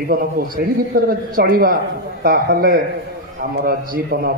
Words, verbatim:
जीवन को से भितर चलवा ताहले आमर जीवन